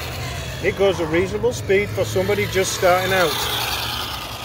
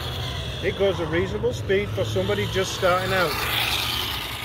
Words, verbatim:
It goes a reasonable speed for somebody just starting out.